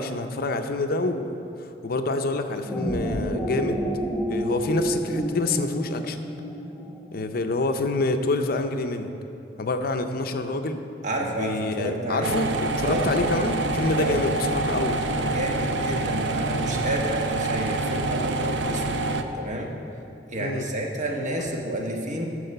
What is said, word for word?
عشان هتفرج على الفيلم ده. وبرضه عايز اقول لك على فيلم جامد، هو في نفس الحته دي بس ما فيهوش اكشن، اللي هو فيلم اتناشر انجري مان، عباره عن اتناشر راجل. عارف عارفه اتفرجت عليه كمان. الفيلم ده جامد بصراحه قوي، جامد جدا. انا مش قادر اتخيل فيلم تمام يعني. ساعتها الناس المؤلفين